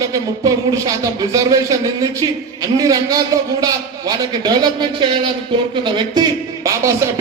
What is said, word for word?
ముప్పై మూడు శాతం రిజర్వేషన్ నిర్ణయించి అన్ని రంగాల్లో కూడా వాళ్ళకి డెవలప్మెంట్ చేయాలని కోరుకున్న వ్యక్తి బాబాసాహెబ్